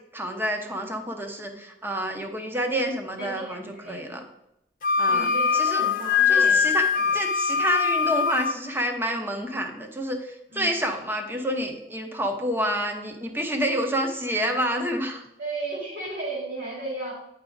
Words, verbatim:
躺在床上，或者是呃有个瑜伽垫什么的，好像就可以了。啊、嗯，其实就是其他这其他的运动的话，其实还蛮有门槛的，就是最少嘛，比如说你你跑步啊，你你必须得有双鞋嘛，对吧？对，你还得要。